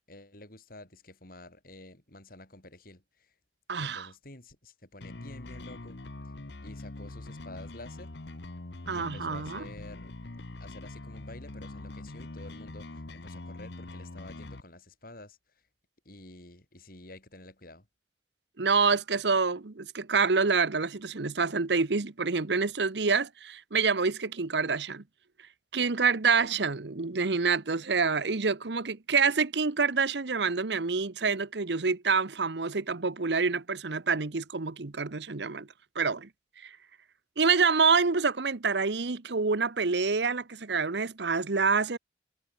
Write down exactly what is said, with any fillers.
él le gusta dizque fumar eh, manzana con perejil. Ah, Entonces Tin se se pone bien, bien loco y sacó sus espadas láser y empezó a ajá. hacer, a hacer así como un baile, pero se enloqueció y todo el mundo empezó a correr porque él estaba yendo con las espadas y, y sí, hay que tenerle cuidado. No, es que eso, es que Carlos, la verdad, la situación está bastante difícil. Por ejemplo, en estos días me llamó que Kim Kardashian. Kim Kardashian, imagínate, o sea, y yo como que, ¿qué hace Kim Kardashian llamándome a mí, sabiendo que yo soy tan famosa y tan popular y una persona tan X como Kim Kardashian llamándome? Pero bueno. Y me llamó y me empezó a comentar ahí que hubo una pelea en la que sacaron unas espadas láser.